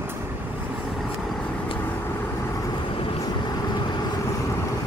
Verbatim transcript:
(no speech)